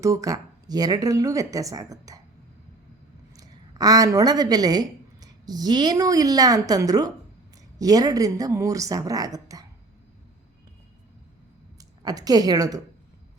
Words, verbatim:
ತೂಕ ಎರಡರಲ್ಲೂ ವ್ಯತ್ಯಾಸ ಆಗುತ್ತೆ. ಆ ನೊಣದ ಬೆಲೆ ಏನೂ ಇಲ್ಲ ಅಂತಂದರೂ ಎರಡರಿಂದ ಮೂರು ಸಾವಿರ ಆಗುತ್ತೆ. ಅದಕ್ಕೆ ಹೇಳೋದು,